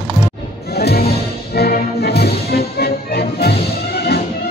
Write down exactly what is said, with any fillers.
(no speech)